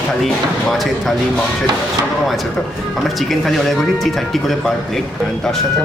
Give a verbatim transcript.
থালি, মাছের থালি, মাংসের সব রকম আছে। তো আমরা চিকেন থালি অর্ডার করেছি থ্রি থার্টি করে পার প্লেট, অ্যান্ড তার সাথে